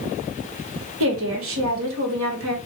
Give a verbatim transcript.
Here, dear, she added, holding out a pair